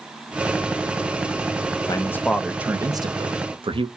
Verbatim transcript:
Diane's father turned instantly, for he